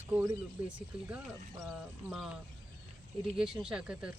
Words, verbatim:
కోడిలు బేసికల్గా మా ఇరిగేషన్ శాఖ తరఫున